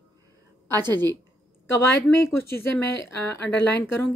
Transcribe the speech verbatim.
अच्छा जी, कवायद में कुछ चीज़ें मैं अंडरलाइन करूँगी